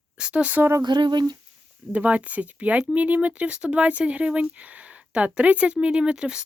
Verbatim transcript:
сто сорок гривень, двадцять п'ять міліметрів – сто двадцять гривень та тридцять міліметрів